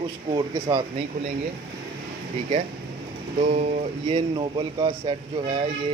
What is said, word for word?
उस कोड के साथ नहीं खुलेंगे, ठीक है। तो ये नोबल का सेट जो है ये